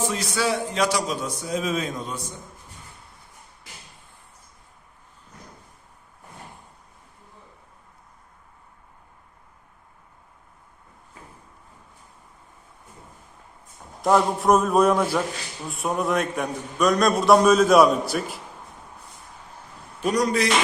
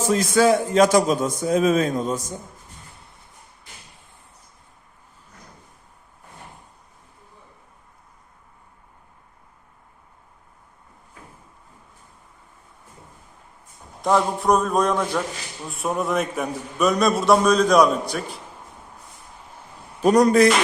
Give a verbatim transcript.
ise yatak odası, ebeveyn odası. Tabi bu profil boyanacak. Bunu sonradan eklendi. Bölme buradan böyle devam edecek. Bunun bir